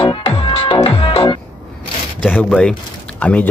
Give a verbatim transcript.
যাই হোক ভাই, আমি